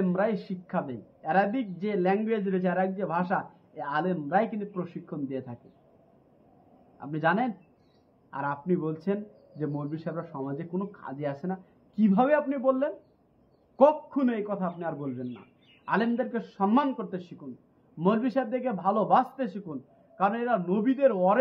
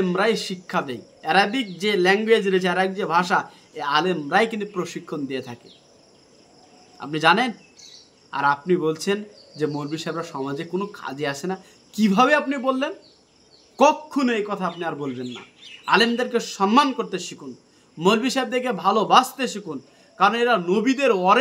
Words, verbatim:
আলেমরাই শিক্ষা দেয়। অ্যারাবিক যে ল্যাঙ্গুয়েজ রয়েছে, অ্যারাবিক যে ভাষা, এই আলেমরাই কিন্তু প্রশিক্ষণ দিয়ে থাকে, আপনি জানেন। আর আপনি বলছেন যে মৌলভী সাহেবরা সমাজে কোনো কাজে আসে না। কিভাবে আপনি বললেন? কখনো এই কথা আপনি আর বলবেন না। আলেমদেরকে সম্মান করতে শিখুন, মৌলভী সাহেবদেরকে ভালোবাসতে শিখুন, কারণ এরা নবীদের